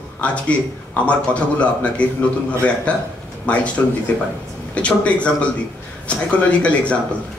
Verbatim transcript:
আজকে আমার কথাগুলো আপনাকে নতুনভাবে একটা মাইলস্টোন দিতে পারে। ছোট্ট এক্সাম্পল দিই, সাইকোলজিক্যাল এক্সাম্পল।